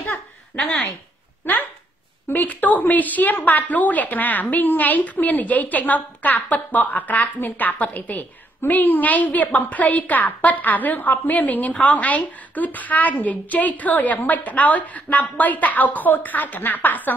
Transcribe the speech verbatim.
năng ngày nè mi tu mi xiêm bạt lu lẹ nà mi ngay miền để dây chạy mau cả bật bỏ à cát miền cả bật ấy thế mi ngay việc bằng play cả bật à riêng ọp miền mình nghiêm phong anh cứ than để dây thơอย่างmấy cả đôi đập bay tạo khôi khai cả nạ bạ